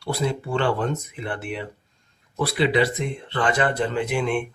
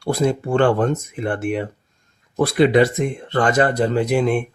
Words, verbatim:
उसने पूरा वंश हिला दिया। उसके डर से राजा जन्मेजय ने